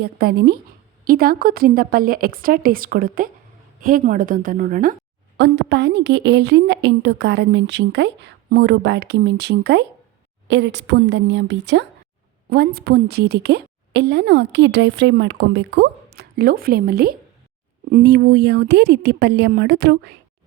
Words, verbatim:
ಹಾಕ್ತಾ ಇದ್ದೀನಿ. ಇದು ಹಾಕೋದ್ರಿಂದ ಪಲ್ಯ ಎಕ್ಸ್ಟ್ರಾ ಟೇಸ್ಟ್ ಕೊಡುತ್ತೆ. ಹೇಗೆ ಮಾಡೋದು ಅಂತ ನೋಡೋಣ. ಒಂದು ಪ್ಯಾನಿಗೆ ಏಳರಿಂದ ಎಂಟು ಖಾರದ ಮೆಣಸಿನ್ಕಾಯಿ, ಮೂರು ಬ್ಯಾಡಗಿ ಮೆಣಸಿನ್ಕಾಯಿ, ಎರಡು ಸ್ಪೂನ್ ಧನಿಯಾ ಬೀಜ, ಒಂದು ಸ್ಪೂನ್ ಜೀರಿಗೆ ಎಲ್ಲನೂ ಹಾಕಿ ಡ್ರೈ ಫ್ರೈ ಮಾಡ್ಕೊಬೇಕು ಲೋ ಫ್ಲೇಮಲ್ಲಿ. ನೀವು ಯಾವುದೇ ರೀತಿ ಪಲ್ಯ ಮಾಡಿದ್ರೂ